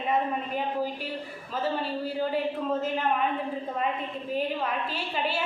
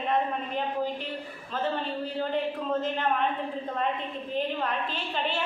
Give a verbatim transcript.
ரெண்டாவது மனைவியாக போயிட்டு மொதல் மனைவி உயிரோடு இருக்கும்போதே நான் வாழ்ந்துட்டு இருக்க வாழ்க்கைக்கு பேர் வாழ்க்கையே கிடையாது.